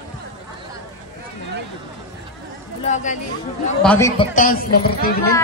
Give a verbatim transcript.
भाविक भक्तांस नम्रतेने